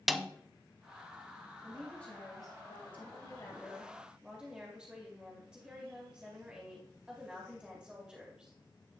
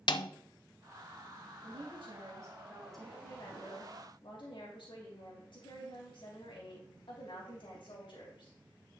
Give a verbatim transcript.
On the other shows, while a typical commander, Laudonniere persuaded him to carry him seven or eight of the malcontent soldiers.